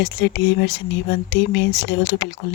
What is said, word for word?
इसलिए T I मेरे से नहीं बनती, मैं इस लेवल तो बिल्कुल